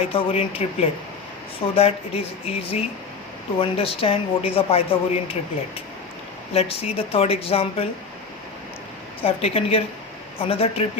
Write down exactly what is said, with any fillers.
Pythagorean triplet so that it is easy to understand what is a Pythagorean triplet. Let's see the third example. So I have taken here another triplet.